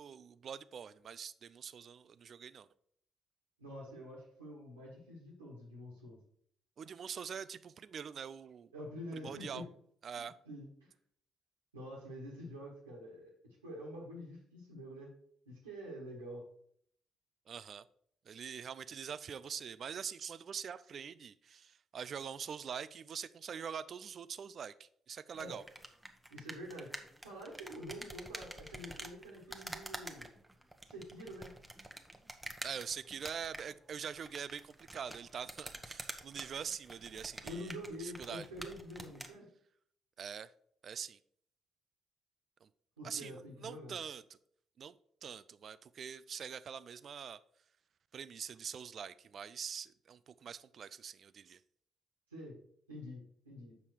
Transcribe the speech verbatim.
o Bloodborne, mas Demon Souls eu não, eu não joguei, não. Nossa, eu acho que foi o mais difícil de todos, o Demon Souls. O Demon Souls é tipo o primeiro, né? O É o primeiro. primordial. É. Sim. Nossa, mas esses jogos, cara, é, tipo, é um bagulho difícil mesmo, né? Isso que é legal. Aham. Ele realmente desafia você. Mas assim, quando você aprende a jogar um Souls-like, você consegue jogar todos os outros Souls-like. Isso é que é legal. É, isso é verdade. Falaram que o jogo bom pra aquele filme que era inclusive Sekiro, né? É, o Sekiro é, é- eu já joguei, é bem complicado. Ele tá no nível acima, eu diria assim, Eu não de joguei, é dificuldade. diferente mesmo, né? É, é sim. Então, Putz, assim, é, tem que não jogar. tanto, não tanto, mas porque segue aquela mesma premissa de Souls-like, mas é um pouco mais complexo, assim, eu diria. Sei, entendi, entendi.